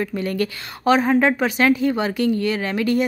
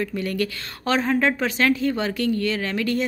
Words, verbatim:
मिलेंगे और hundred percent ही working ये रेमेडी है।